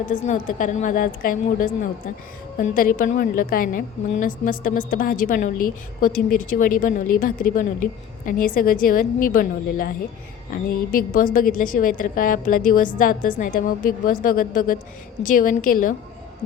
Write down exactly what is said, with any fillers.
नव्हतं कारण माझा आज काय मूडच नव्हता, पण तरी पण म्हटलं काय नाही. मग नस मस्त मस्त भाजी बनवली, कोथिंबीरची वडी बनवली, भाकरी बनवली आणि हे सगळं जेवण मी बनवलेलं आहे. आणि बिग बॉस बघितल्याशिवाय तर काय आपला दिवस जातच नाही, त्यामुळे बिग बॉस बघत बघत जेवण केलं.